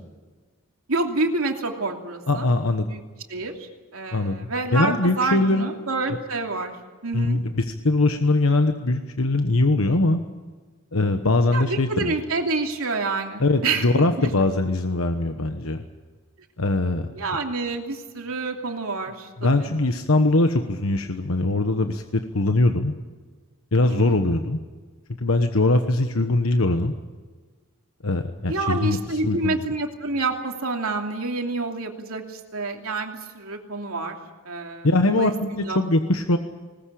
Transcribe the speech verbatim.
Yok, büyük bir metropol A, burası. a, anladım. Büyük bir şehir, eee, Anladım. ve her Genelde büyük pazar günü şehirler böyle bir şey var. Hı hı. Imm, bisiklet ulaşımları genelde büyük şehirlerin iyi oluyor ama, eee, bazen de Ya, şey ülkeden tabii ülkeye değişiyor yani. Evet, coğrafya bazen izin vermiyor bence. Eee Yani, bir sürü konu var Ben tabii. çünkü İstanbul'da da çok uzun yaşadım. Hani, orada da bisiklet kullanıyordum. Biraz zor oluyordu. Çünkü bence coğrafyası hiç uygun değil oranın. Eee, yani Yani, şehrin işte, yapısı uygun hükümetin değil. yatırım yapması önemli. Ya, yeni yol yapacak, işte, yani, bir sürü konu var. Eee, Ya, hem o hem bir de dolayısıyla çok yokuş var